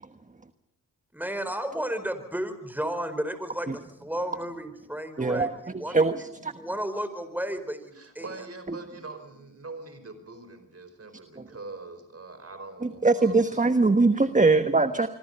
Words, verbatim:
Man, I wanted to boot John, but it was like a slow-moving train wreck. Yeah. You want, to, you want to look away, but you can't. Well, yeah, but, you know, no need to boot him just simply because uh, I don't... That's a disclaimer we put there about